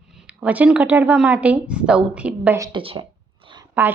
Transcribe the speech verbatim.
વજન ઘટાડવા માટે સૌથી બેસ્ટ છે.